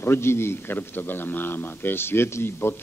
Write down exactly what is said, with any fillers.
rodiny Krpta dala máma, to je světlý bod